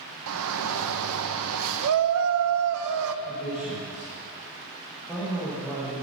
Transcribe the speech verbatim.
Conditions. Final